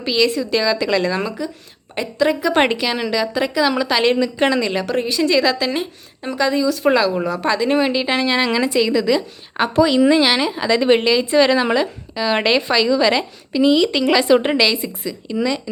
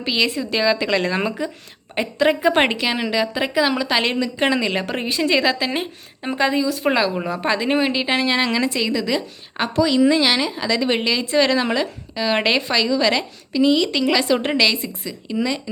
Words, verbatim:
P S C ഉദ്യോഗാർത്ഥികളല്ലേ, നമുക്ക് എത്രയൊക്കെ പഠിക്കാനുണ്ട് അത്രയൊക്കെ നമ്മൾ തലയിൽ നിൽക്കണമെന്നില്ല. അപ്പോൾ റിവിഷൻ ചെയ്താൽ തന്നെ നമുക്കത് യൂസ്ഫുൾ ആവുള്ളൂ. അപ്പോൾ അതിന് വേണ്ടിയിട്ടാണ് ഞാൻ അങ്ങനെ ചെയ്തത്. അപ്പോൾ ഇന്ന് ഞാൻ അതായത് വെള്ളിയാഴ്ച വരെ നമ്മൾ ഡേ ഫൈവ് വരെ, പിന്നെ ഈ തിങ്കളാഴ്ച തൊട്ട് ഡേ സിക്സ്, ഇന്ന്